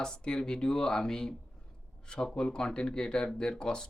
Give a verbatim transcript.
আজকের ভিডিও আমি সকল কন্টেন্ট ক্রিয়েটারদের কষ্ট